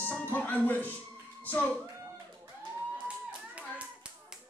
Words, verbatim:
Some call I wish. So